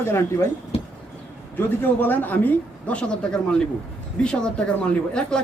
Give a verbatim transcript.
Guarantee ভাই। যদি কেউ বলেন আমি দশ হাজার টাকার মাল নিব, বিশ হাজার টাকার মাল নিব, এক লাখ